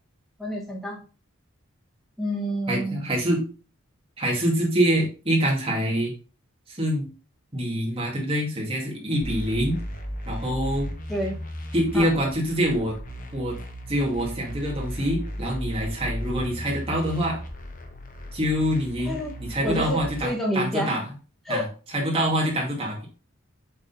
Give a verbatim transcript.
我没有想到。还嗯，还是还是直接，因为刚才是你嘛，对不对？所以现在是一比零，然后对，第第二好，关就直接我我只有我想这个东西，然后你来猜。如果你猜得到的话，就你赢；你猜不我就是到的话，就当最终赢当着家。打啊，猜不到的话就当着打你。